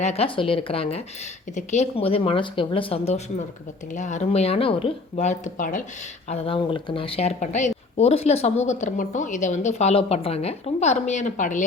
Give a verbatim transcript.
அழகாக சொல்லியிருக்கிறாங்க. இதை கேட்கும்போதே மனசுக்கு எவ்வளோ சந்தோஷமாக இருக்குது பார்த்திங்களா. அருமையான ஒரு வாழ்த்து பாடல். அதை தான் உங்களுக்கு நான் ஷேர் பண்ணுறேன். ஒரு சில சமூகத்தில் மட்டும் இதை வந்து ஃபாலோ பண்ணுறாங்க. ரொம்ப அருமையான பாடலே.